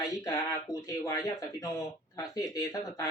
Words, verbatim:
ยิกาอาคูเทวายาสติโนทาเสเตทัสตา